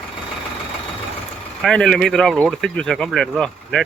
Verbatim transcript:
Finally મિત્રો આપણું odd થઈ ગયું છે કમ્પ્લીટ. તો લેટ